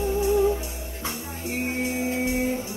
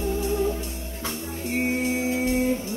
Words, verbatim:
(no speech)